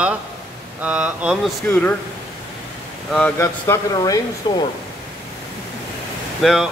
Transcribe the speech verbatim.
Uh, on the scooter, uh, got stuck in a rainstorm. Now,